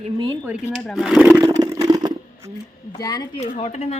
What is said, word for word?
മീൻ പൊരിക്കുന്നത് പ്രമാണം. ജാനറ്റ് ഹോട്ടലിൽ നിന്നാണ്